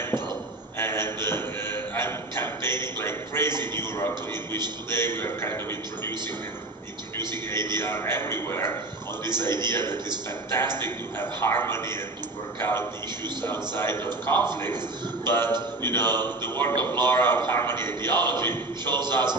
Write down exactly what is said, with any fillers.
And uh, uh, I'm campaigning like crazy in Europe, in which today we are kind of introducing introducing A D R everywhere on this idea that it's fantastic to have harmony and to work out the issues outside of conflicts. But you know, the work of Laura on harmony ideology shows us